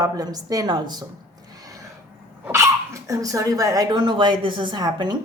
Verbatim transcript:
problems then also. I'm sorry, why I don't know why this is happening.